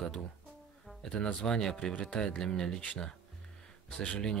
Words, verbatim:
году. Это название приобретает для меня лично, к сожалению,